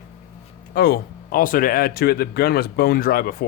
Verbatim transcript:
Oh, also to add to it, the gun was bone dry before.